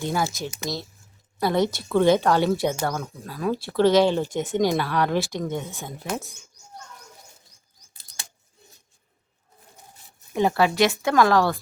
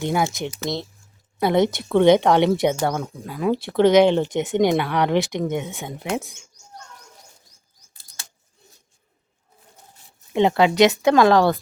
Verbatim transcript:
పుదీనా చట్నీ, అలాగే చిక్కుడుకాయ తాలింపు చేద్దాం అనుకుంటున్నాను. చిక్కుడుకాయలు వచ్చేసి నేను హార్వెస్టింగ్ చేసేసాను ఫ్రెండ్స్. ఇలా కట్ చేస్తే మళ్ళీ వస్తుంది.